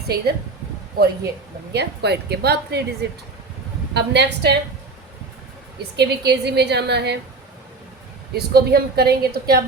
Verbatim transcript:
से इधर, और ये बन गया क्वाइट के बाद थ्री डिजिट। अब नेक्स्ट है, इसके भी केजी में जाना है, इसको भी हम करेंगे तो क्या